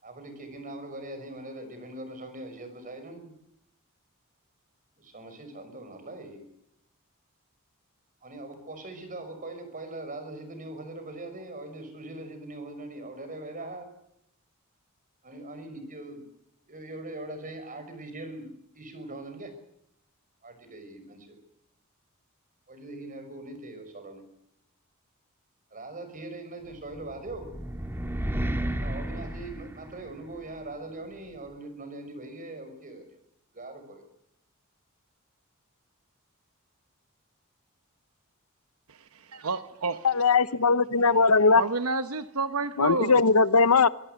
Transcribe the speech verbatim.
आफूले के किन राम्रो गरेका थिएँ भनेर डिफेन्ड गर्न सक्ने हैसियत पो छैनन्। समस्या छ नि त उनीहरूलाई। अनि अब कसैसित अब कहिले पहिला राजासित न्यु खोजेर बसेका थिए, अहिले सुशीलासित न्यु खोज्न नि अप्ठ्यारै भइरह। अनि अनि त्यो एउटा एउटा चाहिँ आर्टिफिसियल इस्यु उठाउँछन् क्या पार्टीले मान्छे। पहिलेदेखि यिनीहरूको नै त्यही हो चलन। राजा थिए र यिनलाई चाहिँ सहिलो भएको थियो। अविनाशजी मात्रै हुनुभयो यहाँ राजा ल्याउने, अरूले नल्याउने भइगए। अब के गर्ने, गाह्रो पऱ्यो। अविनाशजी तपाईको